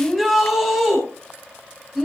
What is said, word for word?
No!